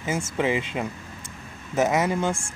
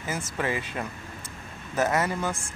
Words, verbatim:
Inspiration. The animus